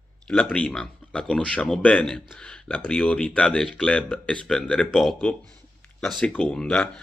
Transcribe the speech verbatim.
La prima, la conosciamo bene, la priorità del club è spendere poco. La seconda,